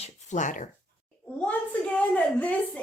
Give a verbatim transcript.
flatter. Once again, this